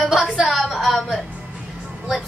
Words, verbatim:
box some um, lipstick.